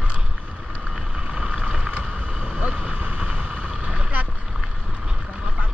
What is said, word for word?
Uy, ano plat?